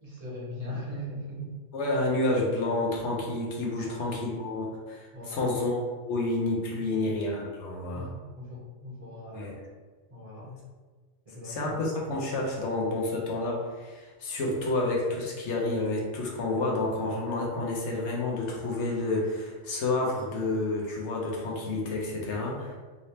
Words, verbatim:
Il serait bien. Ouais, un nuage blanc, tranquille, qui bouge tranquillement, Voilà. sans embrouille, ni pluie, ni rien. Genre, euh, Vo- Voilà. ouais. Voilà. C'est un peu Exactement. ça qu'on cherche dans, dans ce temps-là, surtout avec tout ce qui arrive, avec tout ce qu'on voit. Donc, on, on essaie vraiment de trouver le, ce havre de, tu vois, de tranquillité, et cetera.